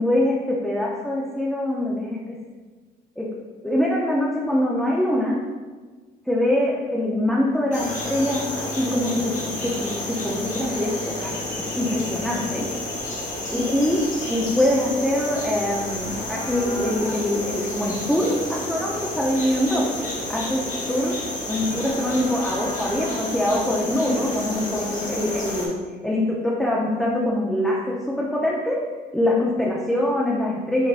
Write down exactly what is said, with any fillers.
tú ves este pedazo de cielo donde ves este... Eh, primero en la noche cuando no hay luna, se ve el manto de las estrellas así como que se podría ver impresionante. Y, y puedes hacer eh, el, el, el, el, como el tour astronómico está viviendo, haces tour, un tour astronómico a ojo abierto, o sea, a ojo desnudo, con el, el, el instructor te va mostrando con un láser súper potente las constelaciones, las estrellas.